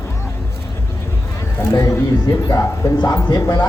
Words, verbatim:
กันได้ยี่สิบกับเป็นสามสิบไปละ